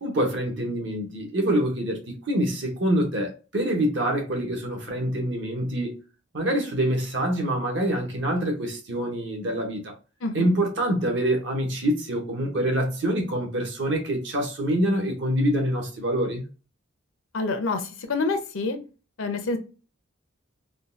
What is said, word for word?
un po' i fraintendimenti e volevo chiederti, quindi secondo te, per evitare quelli che sono fraintendimenti, magari su dei messaggi, ma magari anche in altre questioni della vita, è Mh-mh. importante avere amicizie o comunque relazioni con persone che ci assomigliano e condividano i nostri valori? Allora no, sì, secondo me sì, ehm, nel sen